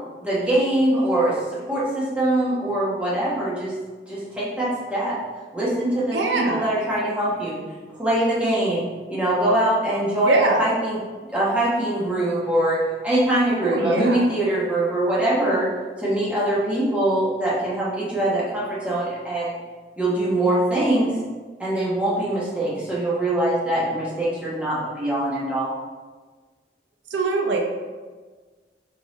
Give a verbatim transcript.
the game or a support system or whatever, just just take that step. Listen to the people Yeah. that are trying to help you. Play the game. You know, go out and join a Yeah. hiking a hiking group or any kind of group, a Yeah. movie theater group or whatever, to meet other people that can help get you out of that comfort zone, and you'll do more things and they won't be mistakes. So you'll realize that your mistakes are not the be all and end all. Absolutely.